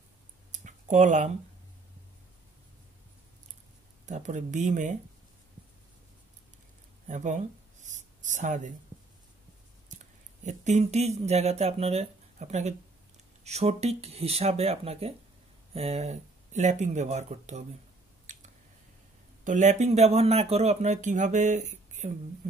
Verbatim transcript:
Column, তারপরে বিমে এবং ছাদে, এই তিনটি জায়গাতে আপনারা আপনাকে সঠিক হিসাবে আপনাকে ল্যাপিং ব্যবহার করতে হবে। তো ল্যাপিং ব্যবহার না করেও আপনারা কিভাবে